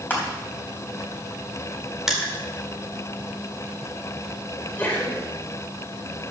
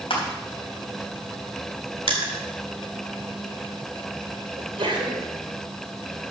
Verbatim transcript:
(no speech)